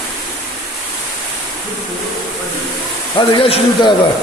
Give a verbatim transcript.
Hadi gel şimdi bu tarafa.